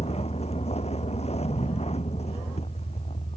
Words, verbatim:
(no speech)